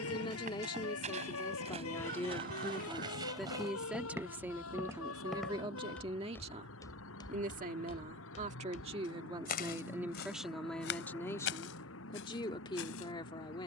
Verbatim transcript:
His imagination was so possessed by the idea of a cunnilingus that he is said to have seen a cunnilingus in every object in nature. In the same manner, after a Jew had once made an impression on my imagination, a Jew appeared wherever I went.